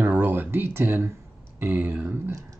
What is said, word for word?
I'm going to roll a D ten and